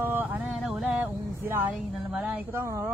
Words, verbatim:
أنا أنا ولا أنزل علينا الملائكة